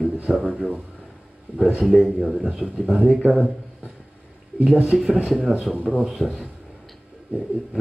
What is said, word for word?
el desarrollo brasileño de las últimas décadas, y las cifras eran asombrosas.